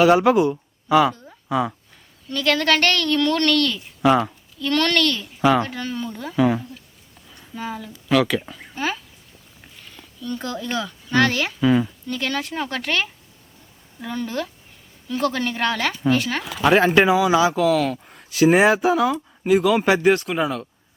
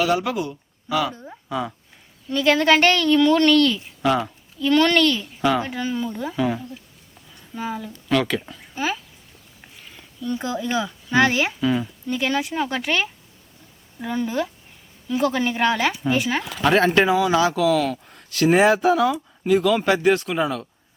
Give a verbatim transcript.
కలపకు. నీకెందుకంటే ఈ మూడు నెయ్యి, ఈ మూడు నెయ్యి, రెండు మూడు నాలుగు. ఓకే, ఇంకో ఇగో నాది. నీకెన్ని వచ్చినాయి? ఒకటి రెండు, ఇంకొకటి నీకు రావాలా వేసిన. అరే అంటే నాకు చిన్న నీకు పెద్ద వేసుకుంటాను.